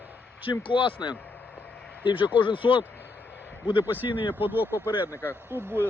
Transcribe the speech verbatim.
Чим класне, тим, що кожен сорт буде посіяний по двох попередниках. Тут буде